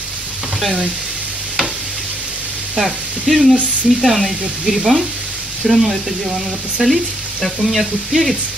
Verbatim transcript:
Так, теперь у нас сметана идет к грибам. Все равно это дело надо посолить. Так, у меня тут перец